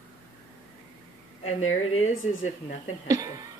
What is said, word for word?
And there it is, as if nothing happened.